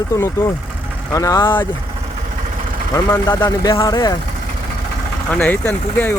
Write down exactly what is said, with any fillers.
તું નહોતું અને આજ હનુમાન દાદાની બેહાડે અને હિતેન પૂગે